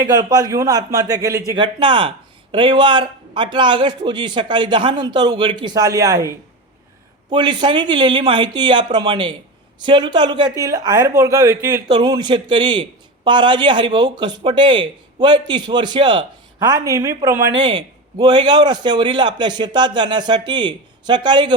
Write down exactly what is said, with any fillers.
गळफास घेऊन आत्महत्या केल्याची घटना रविवार अठरा ऑगस्ट रोजी सकाळी दहा नंतर उघडकीस आली आहे. पोलिसांनी दिलेली माहिती याप्रमाणे. सेलू तालुक्यातील आहेर बोरगाव येथील तरुण शेतकरी पाराजी हरिभाऊ कसपटे वय तीस वर्ष हा नेहमीप्रमाणे गोहेगाव रस्त्यावरील आपल्या शेतात जाण्यासाठी सकाळी